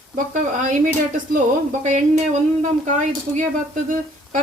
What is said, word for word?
ಬೊಕ್ಕ immediate slow ಬೊಕ್ಕ ಎಣ್ಣೆ ಒಂದೊಂದು ಕಾಯ್ದು ಪುಗೆ ಬರ್ತದ